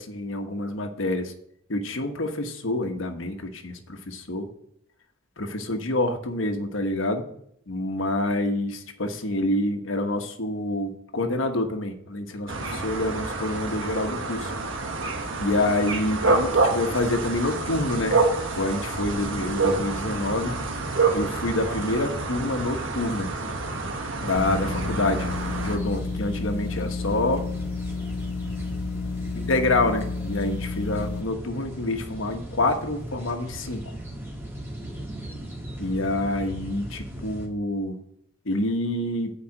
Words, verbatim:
assim, em algumas matérias. Eu tinha um professor, ainda bem que eu tinha esse professor, professor de orto mesmo, tá ligado? Mas, tipo assim, ele era o nosso coordenador também. Além de ser nosso professor, ele era o nosso coordenador geral do curso. E aí, tipo, eu fazia também noturno, né? Quando a gente foi em dois mil e dezenove, eu fui da primeira turma noturna da, da faculdade de odonto, que antigamente era só integral, né? E aí a gente fez a noturna, que em vez de formar em quatro, formava em cinco. E aí, tipo, ele